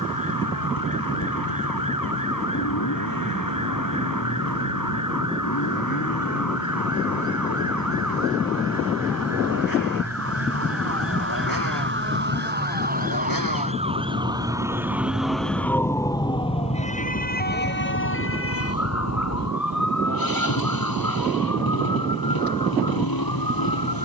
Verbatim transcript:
(no speech)